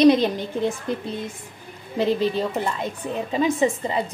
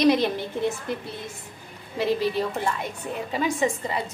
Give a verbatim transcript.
मेरी अम्मी की रेसिपी, प्लीज़ मेरी वीडियो को लाइक शेयर कमेंट सब्सक्राइब